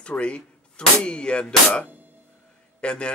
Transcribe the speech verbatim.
three, three and a, and then